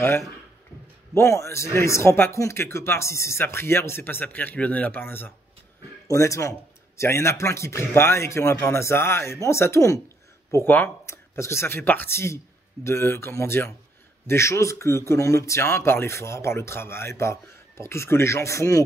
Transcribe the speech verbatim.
Ouais. Bon, c'est-à-dire, il se rend pas compte quelque part si c'est sa prière ou c'est pas sa prière qui lui a donné la parnassa. Honnêtement. C'est-à-dire, il y en a plein qui prient pas et qui ont la parnassa, et bon, ça tourne. Pourquoi? Parce que ça fait partie de, comment dire, des choses que, que l'on obtient par l'effort, par le travail, par, par tout ce que les gens font